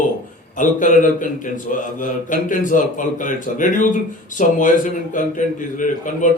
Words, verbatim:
alkaloid contents, so the contents of alkaloids are reduced, some niacinamide content is converted